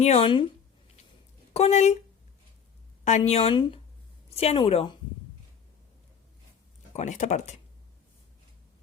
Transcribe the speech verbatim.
anión con el anión cianuro, con esta parte.